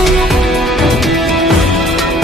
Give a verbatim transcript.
(no speech)